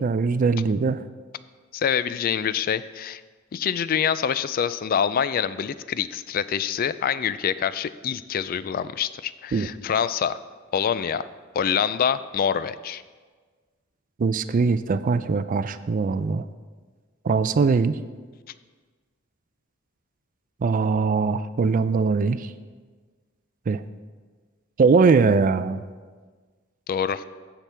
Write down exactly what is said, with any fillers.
Yani yüzde elliyi de sevebileceğin bir şey. İkinci Dünya Savaşı sırasında Almanya'nın Blitzkrieg stratejisi hangi ülkeye karşı ilk kez uygulanmıştır? Hı. Fransa, Polonya, Hollanda, Norveç. Blitzkrieg ilk defa kime karşı kullanıldı? Fransa değil. Aa, Hollanda da değil. Ve Polonya ya. Doğru.